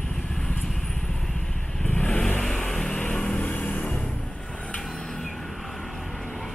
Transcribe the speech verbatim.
(no speech)